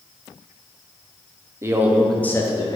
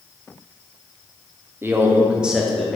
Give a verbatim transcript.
The old woman said to the